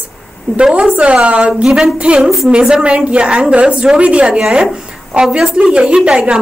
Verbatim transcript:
those uh, given things, measurement या angles जो भी दिया गया है, obviously यही diagram